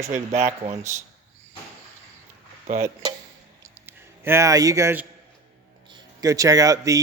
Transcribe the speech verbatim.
especially the back ones. But yeah, you guys go check out the